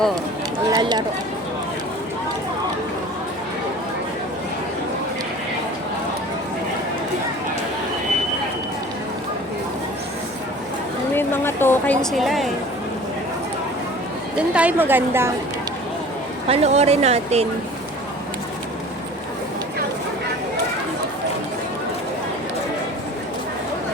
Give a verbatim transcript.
Oh, lalaro. May mga token sila eh. Doon tayo maganda. Panoorin natin.